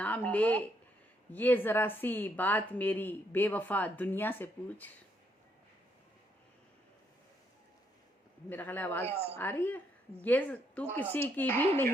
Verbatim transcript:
नाम ले, ये जरा सी बात मेरी बेवफा दुनिया से पूछ। मेरा ख्याल आवाज आ रही है। ये तू किसी की भी नहीं